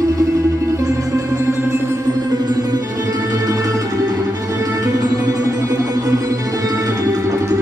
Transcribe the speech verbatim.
(no speech)